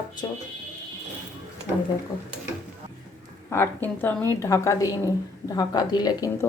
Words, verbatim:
দেখো আর কিন্তু আমি ঢাকা দিইনি, ঢাকা দিলে কিন্তু